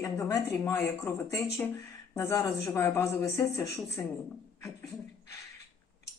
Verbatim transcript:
Ендометрій має кровотечі, на зараз вживає базовий сет, це шуцамін.